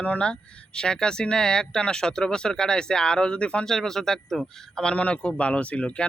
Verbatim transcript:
কেননা শেখ হাসিনা একটানা সতেরো বছর কাটাইছে, আরও যদি পঞ্চাশ বছর থাকতো আমার মনে হয় খুব ভালো ছিল। কেন